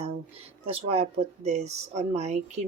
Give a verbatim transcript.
That's why I put this on my